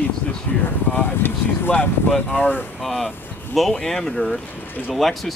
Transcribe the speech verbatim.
this year. Uh, I think she's left, but our uh, low amateur is Alexis